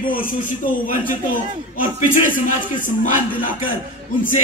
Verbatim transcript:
शोषितों, वंचितों और पिछड़े समाज के सम्मान दिलाकर उनसे